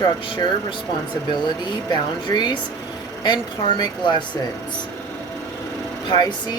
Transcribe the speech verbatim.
structure, responsibility, boundaries, and karmic lessons. Pisces